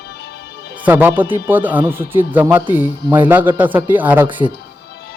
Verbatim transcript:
सभापतीपद अनुसूचित जमाती महिला गटासाठी आरक्षित.